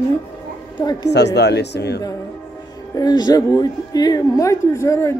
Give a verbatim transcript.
Так создали семью. Да. Живут. И мать уже родила.